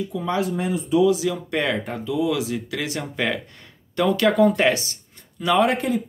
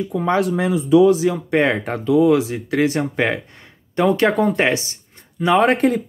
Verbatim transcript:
com mais ou menos doze amperes, tá? doze, treze amperes. Então, o que acontece? Na hora que ele